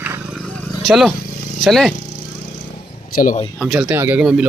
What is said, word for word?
चलो चलें, चलो भाई हम चलते हैं आगे आगे। मम्मी लोग